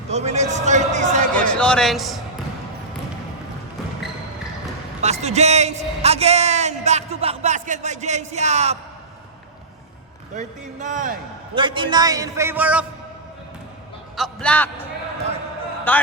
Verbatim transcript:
two minutes thirty seconds. Coach Lawrence. Pass to James. Again. Back-to-back basket by James Yap. thirteen nine. thirteen nine in favor of uh, Black.